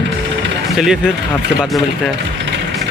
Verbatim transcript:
चलिए फिर आपसे बाद में मिलते हैं।